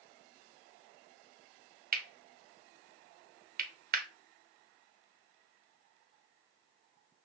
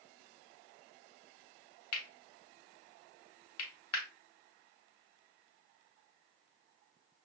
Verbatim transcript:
(no speech)